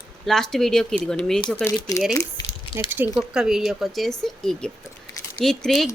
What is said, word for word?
Last వీడియోకి ఇదిగోండి mini choker with ear rings. Next ఇంకొక వీడియోకి వచ్చేసి ఈ గిఫ్ట్. ఈ త్రీ